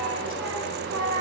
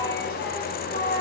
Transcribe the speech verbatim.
(no speech)